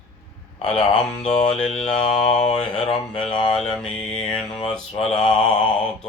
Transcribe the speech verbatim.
الحمد لله رب العالمين والصلاة